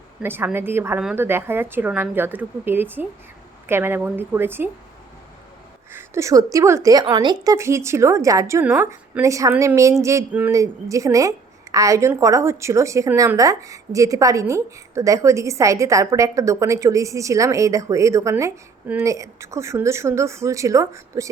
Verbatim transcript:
মানে সামনের দিকে ভালো মতো দেখা যাচ্ছিল না, আমি যতটুকু পেরেছি ক্যামেরা বন্দি করেছি। তো সত্যি বলতে অনেকটা ভিড় ছিল, যার জন্য মানে সামনে মেন যে মানে যেখানে আয়োজন করা হচ্ছিল সেখানে আমরা যেতে পারিনি। তো দেখো এদিকে সাইডে তারপরে একটা দোকানে চলে এসেছিলাম। এই দেখো এই দোকানে খুব সুন্দর সুন্দর ফুল ছিল। তো